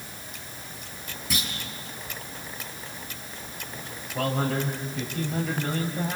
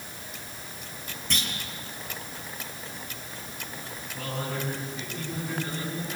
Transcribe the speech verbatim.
twelve hundred, fifteen hundred million perhaps?